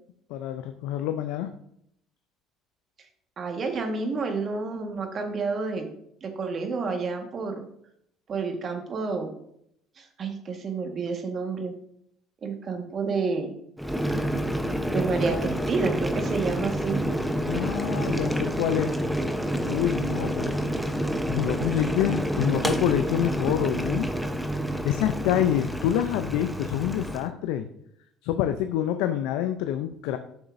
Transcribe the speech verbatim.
para recogerlo mañana. Ay, allá mismo, él no, no ha cambiado de, de colegio, allá por, por el campo, ay, que se me olvide ese nombre, el campo de, de María Cristina, creo que se llama así. Ah, ya sé cuál es. Uy, yo pensé que en otro colegio mejor, ¿ok? Esas calles, tú las has visto, son un desastre. Eso parece que uno caminara entre un cráter.